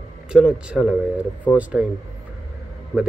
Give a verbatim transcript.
चलो अच्छा लगा यार, फर्स्ट टाइम मैं